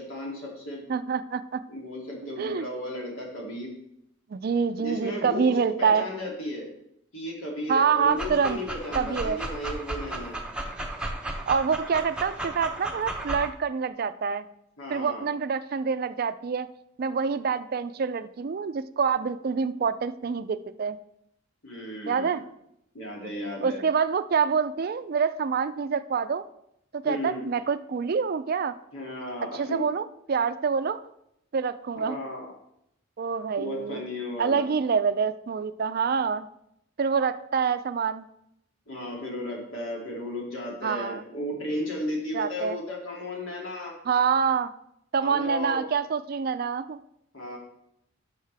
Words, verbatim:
शैतान सबसे बोल सकते हो बिगड़ा हुआ लड़का कबीर, जी जी जी, कबीर मिलता है, पहचान जाती है कि ये कबीर है, हाँ हाँ तुरंत कबीर है, और वो क्या करता है उसके साथ ना थोड़ा फ्लर्ट करने लग जाता है, फिर वो अपना इंट्रोडक्शन देने लग जाती है, मैं वही बैक बेंचर लड़की हूँ जिसको आप बिल्कुल भी इम्पोर्टेंस नहीं देते थे, याद है? याद है याद है। उसके बाद वो क्या बोलती है, मेरा सामान प्लीज रखवा दो, तो कहता है मैं कोई कूली हूँ क्या, अच्छे से बोलो, प्यार से बोलो, फिर रखूंगा। ओ भाई अलग ही लेवल है उस मूवी का। हाँ फिर वो रखता है सामान, हाँ फिर वो रखता है, फिर वो लोग जाते हैं, हाँ वो ट्रेन चल देती है, पता जाते है, वो हैं, होता कम ऑन नैना, हाँ कम आ ऑन नैना, जाओ, क्या सोच रही नैना, हाँ